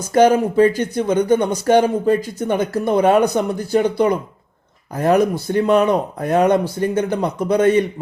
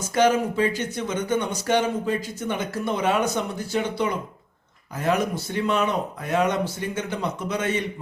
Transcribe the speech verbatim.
നമസ്കാരം ഉപേക്ഷിച്ച് വെറുതെ നമസ്കാരം ഉപേക്ഷിച്ച് നടക്കുന്ന ഒരാളെ സംബന്ധിച്ചിടത്തോളം അയാൾ മുസ്ലിമാണോ, അയാളെ മുസ്ലിംകളുടെ മഖ്ബറയിൽ